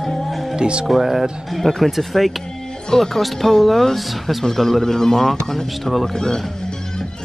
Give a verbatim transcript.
D squared. Welcome into fake Lacoste polos. This one's got a little bit of a mark on it. Just have a look at the